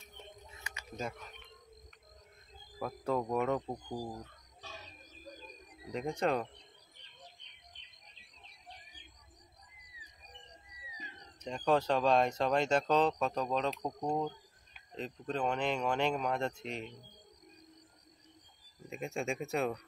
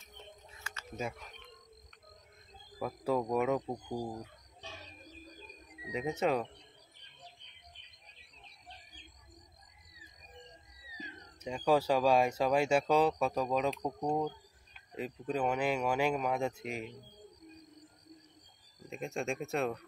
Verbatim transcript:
দেখো কত বড় পুকুর, দেখেছো? দেখো সবাই সবাই দেখো কত বড় পুকুর। এই পুকুরে অনেক অনেক মাছ আছে, দেখেছো দেখেছো?